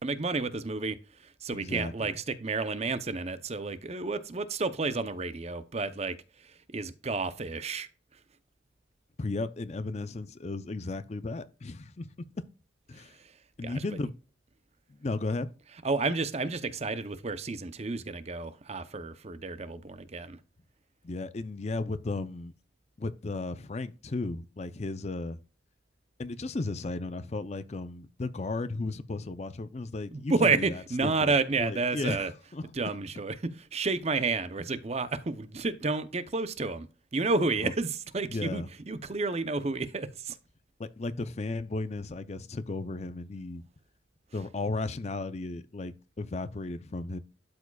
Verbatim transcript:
to make money with this movie, so we can't, like, stick Marilyn Manson in it. So, like, what's what still plays on the radio, but, like, is goth-ish. Yep, in Evanescence is exactly that. Gosh, but... the... No, go ahead. Oh, I'm just I'm just excited with where season two is gonna go uh, for for Daredevil Born Again. Yeah, and yeah, with um with uh, Frank too, like his uh, and it just as a side note, I felt like um the guard who was supposed to watch over was like, you boy, not a yeah, like, that's yeah. a dumb choice. Shake my hand, where it's like, wow, don't get close to him. You know who he is. Like yeah. you you clearly know who he is. Like like the fanboyness, I guess, took over him, and he. The, all rationality like evaporated from him,